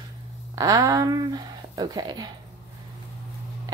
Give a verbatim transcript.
Um, okay.